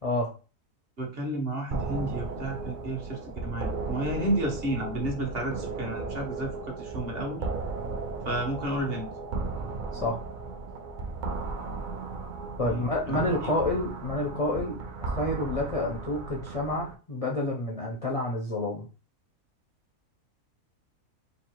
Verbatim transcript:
اه. بتكلم مع واحد هندي وبتاع، كان جايب سيرة الجامعات، ما هي الهند يا الصين بالنسبة لتعداد السكان، أنا مش عارف ازاي فكرتش فيهم من الأول، فممكن أقول الهند. صح. طيب ما- من القائل من القائل خير لك أن توقد شمعة بدلا من أن تلعن الظلام؟